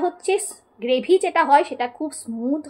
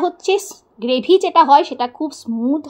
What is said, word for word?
হচ্ছে গ্রেভি যেটা হয় সেটা খুব স্মুথ